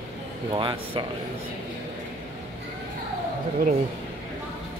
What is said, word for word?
glass size. It's a little